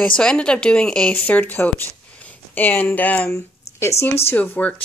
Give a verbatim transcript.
Okay, so I ended up doing a third coat, and um, it seems to have worked